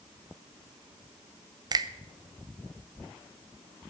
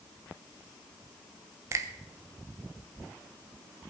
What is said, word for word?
(no speech)